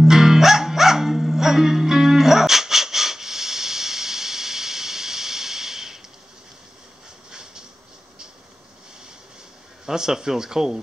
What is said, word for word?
That stuff feels cold.